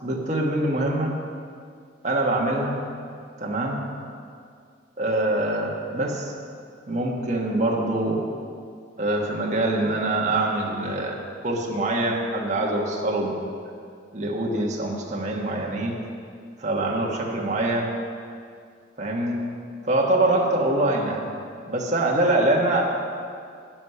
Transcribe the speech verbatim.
بتطلب مني مهمة، أنا بعملها. تمام. آه بس ممكن برضو آه في مجال إن أنا أعمل آه كورس معين، حد عايز أوصله لأودينس أو مستمعين معينين، فبعمله بشكل معين. فاهمني؟ فيعتبر أكتر أونلاين يعني. بس أنا لا لا لأن